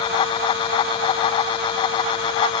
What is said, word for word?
(no speech)